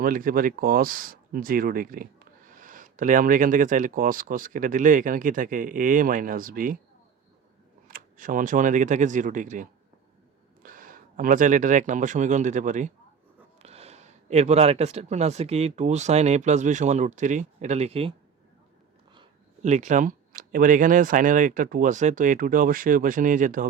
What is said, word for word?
আমরা লিখতে পারি কস জিরো ডিগ্রি। তাহলে আমরা এখান থেকে চাইলে কস কস কেটে দিলে এখানে কি থাকে এ মাইনাস বি সমান সমান এদিকে থাকে জিরো ডিগ্রি। আমরা চাইলে এটার এক নম্বর সমীকরণ দিতে পারি। এরপর আরেকটা স্টেটমেন্ট আছে কি টু সাইন এ প্লাস বি সমান রুট থ্রি, এটা লিখি লিখলাম। এবার এখানে সাইনের একটা টু আছে, তো এই টুটা অবশ্যই ওই পাশে নিয়ে যেতে হবে।